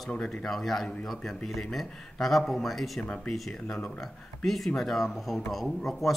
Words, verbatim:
လုပ်တဲ့ data ကိုရယူပြီးတော့ပြန်ပေးလိမ့်မယ်ဒါကပုံမှန် H T M L page အလုပ်လုပ်တာ P H P မှာကျတော့မဟုတ်တော့ဘူး request